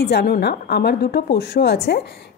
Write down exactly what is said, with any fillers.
জানো না আমার দুটো পোষ্য আছে,